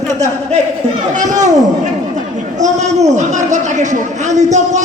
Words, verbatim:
মামু ও মামু আমার কথা কে শোন আমি তো